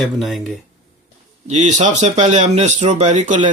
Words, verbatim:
बनाएंगे जी। सबसे पहले हमने स्ट्रॉबेरी को लेना